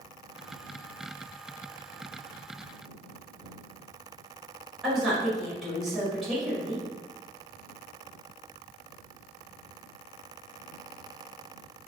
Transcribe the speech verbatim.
I was not thinking of doing so particularly.